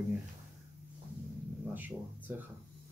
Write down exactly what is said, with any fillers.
нашего цеха.